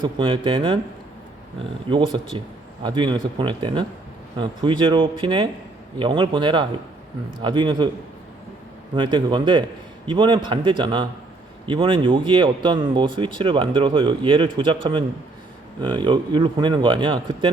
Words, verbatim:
보낼 때는 어, 요거 썼지. 아두이노에서 보낼 때는 어, 브이 제로 핀에 영을 보내라. 음, 아두이노에서 보낼 때 그건데, 이번엔 반대잖아. 이번엔 여기에 어떤 뭐 스위치를 만들어서 얘를 조작하면 어, 여기로 보내는 거 아니야. 그때는